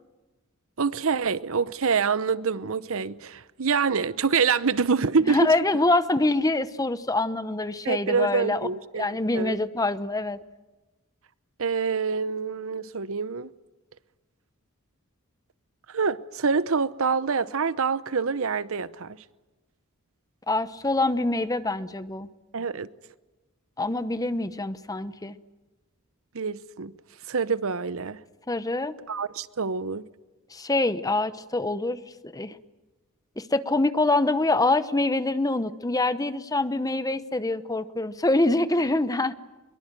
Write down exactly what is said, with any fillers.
Okey, okey anladım, okey. Yani çok eğlenmedim bu benim için. Evet, bu aslında bilgi sorusu anlamında bir Evet, şeydi biraz böyle. O, öyleymiş. yani Evet. bilmece tarzında, evet. Ee, ne sorayım? Ha, sarı tavuk dalda yatar, dal kırılır yerde yatar. Ağaçta olan bir meyve bence bu. Evet, Ama bilemeyeceğim sanki. bilirsin. Sarı böyle. Sarı Ağaçta olur. şey ağaçta olur. Eh, İşte komik olan da bu ya, ağaç meyvelerini unuttum. Yerde yetişen bir meyve ise diye korkuyorum söyleyeceklerimden.